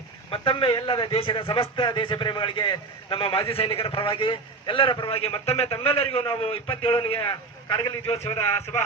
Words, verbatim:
ಮತ್ತೊಮ್ಮೆ ಎಲ್ಲದ ದೇಶದ ಸಮಸ್ತ ದೇಶ ಪ್ರೇಮಿಗಳಿಗೆ ನಮ್ಮ ಮಾಜಿ ಸೈನಿಕರ ಪರವಾಗಿ ಎಲ್ಲರ ಪರವಾಗಿ ಮತ್ತೊಮ್ಮೆ ತಮ್ಮೆಲ್ಲರಿಗೂ ನಾವು ಇಪ್ಪತ್ತೇಳನೆಯ ಕಾರ್ಗಿಲ್ ವಿಜಯೋತ್ಸವದ ಶುಭ